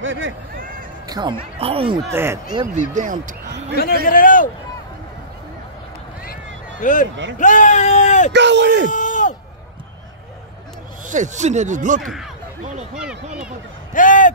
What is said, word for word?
Come on with that every damn time. Gunner, get it out. Good. Gunner. Play! Go with it! Shit, sitting there just looking. Hey,